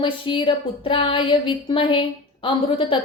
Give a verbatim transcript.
क्षीरपुत्राय विद्महे अमृत